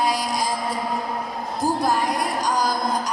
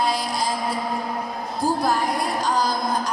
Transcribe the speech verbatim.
and Dubai. Um,